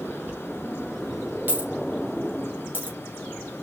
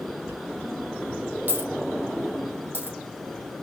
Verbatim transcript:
(no speech)